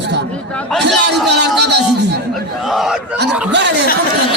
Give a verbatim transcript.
खिलाड़ी का लड़का दासी दी